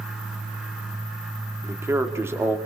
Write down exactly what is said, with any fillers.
The characters all